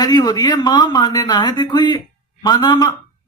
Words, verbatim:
हो रही है, माँ माने ना है। देखो ये माना मा